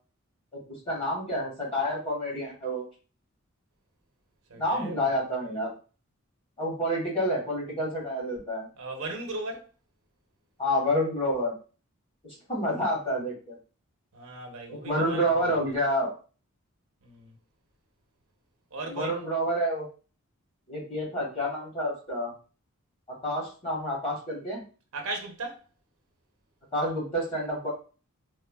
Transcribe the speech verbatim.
उसका नाम क्या है, सटायर कॉमेडियन है वो, नाम भुला जाता है यार। अब वो पॉलिटिकल है, पॉलिटिकल सटायर देता है। वरुण ग्रोवर। हाँ वरुण ग्रोवर, उसका मजा आता है देखकर। हाँ भाई वरुण ग्रोवर हो गया। और वरुण ग्रोवर है वो, एक ये था क्या नाम था उसका, आकाश नाम है, आकाश करके, आकाश गुप्ता। आकाश गुप्ता स्टैंड अप